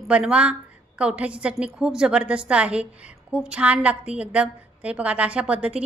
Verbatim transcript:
बनवा कवठ्याची चटणी खूप जबरदस्त आहे, खूप छान लागते एकदम. तरी बघा आता अशा पद्धतीने